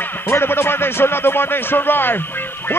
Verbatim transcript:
Ready for the one nation, another one nation ride.